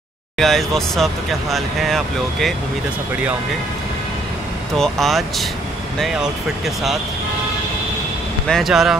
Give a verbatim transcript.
Guys what's up, तो क्या हाल हैं आप लोगों के? उम्मीद है सब बढ़िया होंगे। तो आज नए आउटफिट के साथ मैं जा रहा